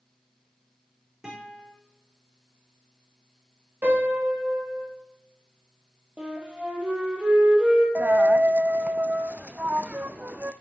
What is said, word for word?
God